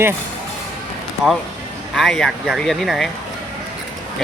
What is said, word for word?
เนี่ยอ๋ออายอยากอยากเรียนที่ไหน